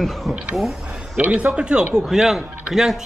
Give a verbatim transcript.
여기 서클틴 없고 그냥 그냥